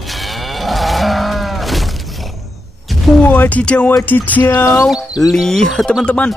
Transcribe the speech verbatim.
Wadidaw, wadidaw. Lihat teman-teman,